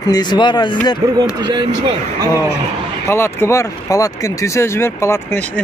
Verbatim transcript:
Nesi var azizler? Bir kontu jayımız var. Palatka var. Palatkani tüse jibirib, palatkani